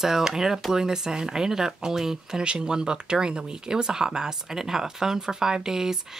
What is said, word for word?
So I ended up gluing this in. I ended up only finishing one book during the week. It was a hot mess. I didn't have a phone for five days.